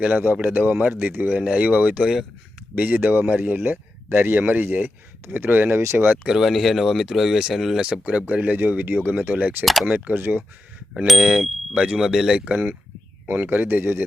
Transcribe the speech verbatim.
પહેલાં તો આપણે દવા મારી દીધી હોય અને આવ્યા હોય તો બીજી દવા મારીએ એટલે દારિયા મરી જાય. તો મિત્રો એના વિશે વાત કરવાની છે. નવા મિત્રો આવ્યા ચેનલને સબસ્ક્રાઈબ કરી લેજો. વિડીયો ગમે તો લાઈક શેર કમેન્ટ કરજો અને બાજુમાં બેલ આઇકન ઓન કરી દેજો.